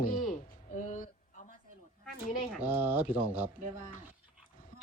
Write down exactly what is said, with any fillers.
นี่เออเอามาใส่รถท่านอยู่ในหันเออพี่น้องครับ